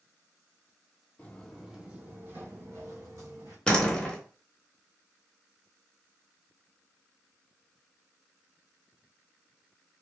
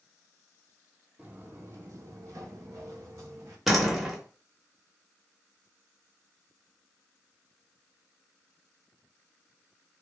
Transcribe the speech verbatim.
(no speech)